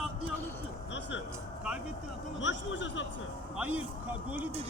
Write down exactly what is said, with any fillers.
Atlayı alırsın. Nasıl? Kaybettin atamadın. Maç mı hocası atsa? Hayır. Golü dedi.